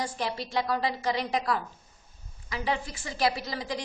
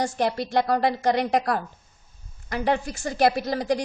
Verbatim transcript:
capital account and current account. Under fixed capital method